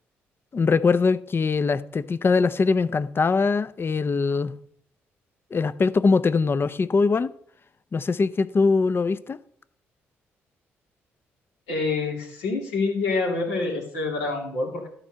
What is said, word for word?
Recuerdo que la estética de la serie me encantaba, el, el aspecto como tecnológico igual. No sé si es que tú lo viste. Eh, sí, sí, llegué a ver eh, ese Dragon Ball, porque